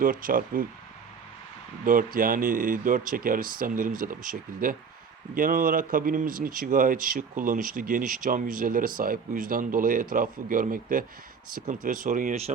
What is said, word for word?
dört çarpı dört yani dört çekerli sistemlerimizde de bu şekilde. Genel olarak kabinimizin içi gayet şık, kullanışlı, geniş cam yüzeylere sahip. Bu yüzden dolayı etrafı görmekte sıkıntı ve sorun yaşamıyoruz.